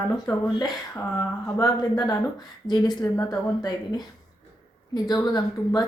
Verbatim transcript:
ನಾನು ತೊಗೊಂಡೆ. ಅವಾಗಲಿಂದ ನಾನು ಜೀನಿ ಸ್ಲಿಮ್ನ ತೊಗೊತಾ ಇದ್ದೀನಿ. ನಿಜವಾಗ್ಲೂ ನಂಗೆ ತುಂಬ